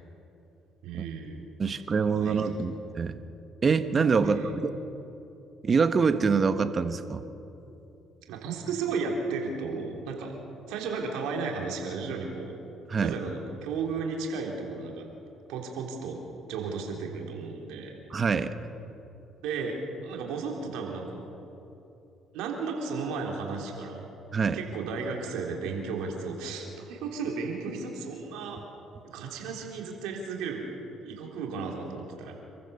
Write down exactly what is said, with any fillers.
しっかり者だなと思って。え、なんでわかったんですか？医学部っていうのでわかったんですか？あ、タスクすごいやってると、なんか、最初なんかたわいない話から徐々にこう、例えはい。ばなんか境遇に近いのとかがなんか、ポツポツと情報として出てくると思うんで、はい。で、なんかボソッと多分なんか、なんとなくその前の話から、はい。結構大学生で勉強が必要。大学生で勉強必要ってそんな、ガチガチにずっとやり続ける医学部かなとかって思ってて。